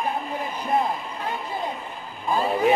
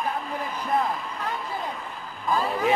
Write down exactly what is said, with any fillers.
ten minute shot. Angeles. Oh, yeah.